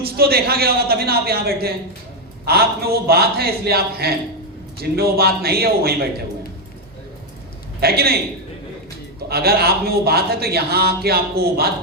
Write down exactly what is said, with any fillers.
कुछ तो देखा गया होगा तभी ना आप यहाँ बैठे हैं। आप में वो बात है इसलिए आप हैं, जिनमें वो बात नहीं है वो वहीं बैठे हुए हैं, है कि नहीं? तो अगर आप में वो बात है तो यहाँ आके आपको वो बात